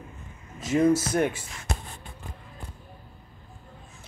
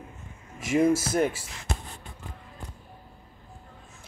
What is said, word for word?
June sixth.